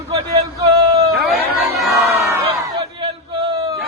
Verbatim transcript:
Kodilko!